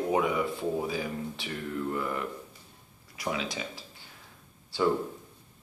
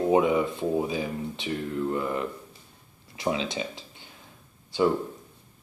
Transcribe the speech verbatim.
order for them to uh, try and attempt. So